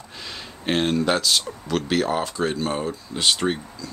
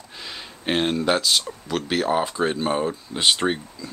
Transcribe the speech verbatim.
and that's would be off-grid mode. There's three